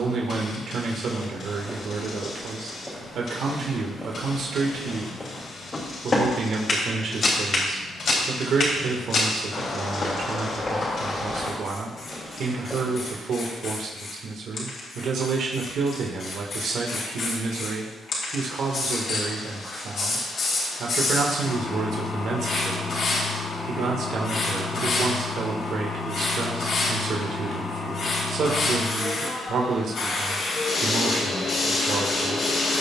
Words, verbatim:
Only when turning suddenly to her, he blurted out twice, "I've come to you, I've come straight to you," we're hoping him to finish his phrase. But the great playfulness of the ground returned to that house of Guana came to her with the full force of its misery. Her desolation appealed to him like the sight of human misery, whose causes are varied and profound. After pronouncing these words with immense assurance, he glanced down at her, who at once fell a prey to distress, incertitude, and fear. Such was, properly speaking, emotion of the